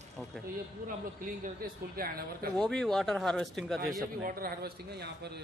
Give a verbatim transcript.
okay तो ये पूरा हम लोग क्लीन करके स्कूल के आने पर वो भी वाटर हार्वेस्टिंग का जैसे वाटर हार्वेस्टिंग है यहाँ पर